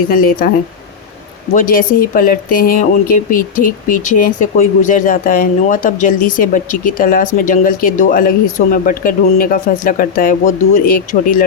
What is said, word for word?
Position लेता है। वो जैसे ही पलटते हैं उनके ठीक पीछे से कोई गुजर जाता है। नोआ तब जल्दी से बच्ची की तलाश में जंगल के दो अलग हिस्सों में बंटकर ढूंढने का फैसला करता है। वो दूर एक छोटी